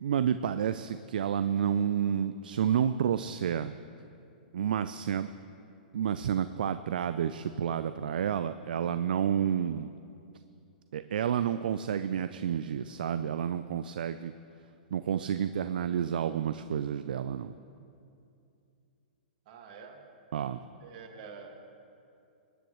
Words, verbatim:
Mas me parece que ela não... Se eu não trouxer uma cena, uma cena quadrada estipulada para ela, ela não... Ela não consegue me atingir, sabe? Ela não consegue... Não consigo internalizar algumas coisas dela, não. Ah, é? Ah.